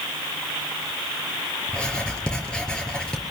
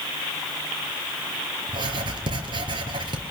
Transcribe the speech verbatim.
(no speech)